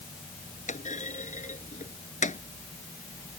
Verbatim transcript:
(no speech)